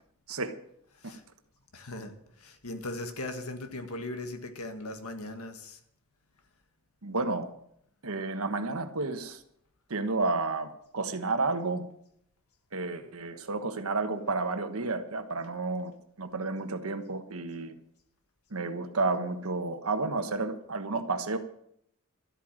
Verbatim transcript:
Sí. ¿Y entonces qué haces en tu tiempo libre si te quedan las mañanas? Bueno, eh, en la mañana pues tiendo a cocinar algo. Eh, eh, suelo cocinar algo para varios días, ya, para no, no perder mucho tiempo. Y me gusta mucho, ah, bueno, hacer algunos paseos